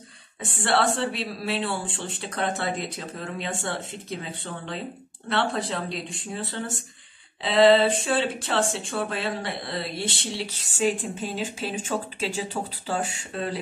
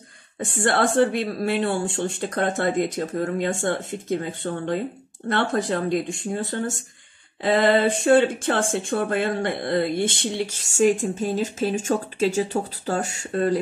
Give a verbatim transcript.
Size hazır bir menü olmuş olur. İşte karatay diyeti yapıyorum. Yaza fit girmek zorundayım. Ne yapacağım diye düşünüyorsanız. Ee, şöyle bir kase çorba, yanında e, yeşillik, zeytin, peynir. Peynir çok gece tok tutar. Öyle